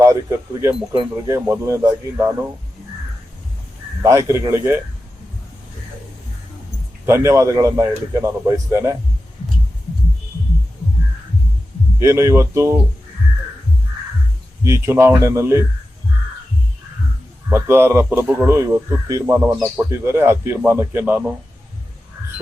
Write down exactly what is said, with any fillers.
ಕಾರ್ಯಕರ್ತರಿಗೆ, ಮುಖಂಡರಿಗೆ ಮೊದಲನೇದಾಗಿ ನಾನು ನಾಯಕರುಗಳಿಗೆ ಧನ್ಯವಾದಗಳನ್ನ ಹೇಳಲಿಕ್ಕೆ ನಾನು ಬಯಸ್ತೇನೆ. ಏನು ಇವತ್ತು ಈ ಚುನಾವಣೆಯಲ್ಲಿ ಮತದಾರರ ಪ್ರಭುಗಳು ಇವತ್ತು ತೀರ್ಮಾನವನ್ನ ಕೊಟ್ಟಿದ್ದಾರೆ. ಆ ತೀರ್ಮಾನಕ್ಕೆ ನಾನು